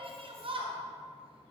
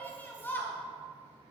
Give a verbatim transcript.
(no speech)